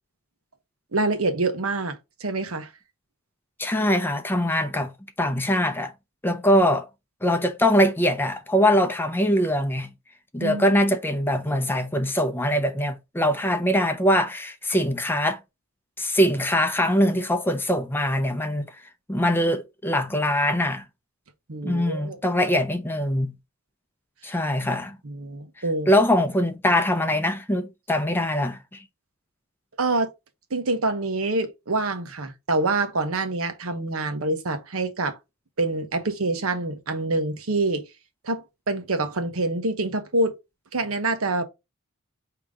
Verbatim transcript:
รายละเอียดเยอะมากใช่ไหมคะใช่ค่ะทำงานกับต่างชาติอ่ะแล้วก็เราจะต้องละเอียดอ่ะเพราะว่าเราทำให้เรือไงเรือก็น่าจะเป็นแบบเหมือนสายขนส่งอะไรแบบเนี้ยเราพลาดไม่ได้เพราะว่าสินค้าสินค้าครั้งหนึ่งที่เขาขนส่งมาเนี่ยมันมันหลักล้านอ่ะอือืมมต้องละเอียดนิดนึงใช่ค่ะอืมโอ้แล้วของคุณตาทำอะไรนะนุชจำไม่ได้ละเออจริงๆตอนนี้ว่างค่ะแต่ว่าก่อนหน้านี้ทำงานบริษัทให้กับเป็นแอปพลิเคชันอันหนึ่งที่ถ้าเป็นเกี่ยวกับคอนเทนต์จริงๆถ้าพูดแค่เนี้ยน่าจะ